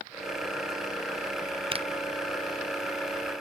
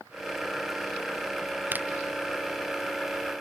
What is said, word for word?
(no speech)